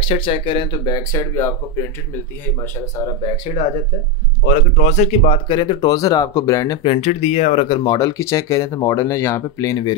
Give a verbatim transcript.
Side check करें तो back side भी आपको प्रिंटेड मिलती है, माशाल्लाह सारा बैक साइड आ जाता है। और अगर ट्राउज़र की बात करें तो ट्राउज़र आपको ब्रांड ने प्रिंटेड दिया है, और अगर मॉडल की चेक करें तो मॉडल ने यहाँ पे प्लेन वेयर